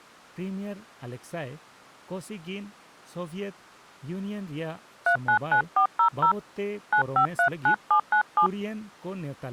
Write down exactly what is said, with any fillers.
ᱯᱨᱤᱢᱤᱭᱟᱨ ᱟᱞᱮᱠᱥᱟᱭ Kosygin Soviet union ᱨᱮᱭᱟᱜ ᱥᱚᱢᱚᱵᱟᱭ ᱵᱟᱵᱚᱫ ᱛᱮ ᱯᱚᱨᱟᱢᱮᱥ ᱞᱟᱹᱜᱤᱫ ᱠᱩᱨᱤᱭᱮᱱ ᱠᱚ ᱱᱮᱣᱛᱟ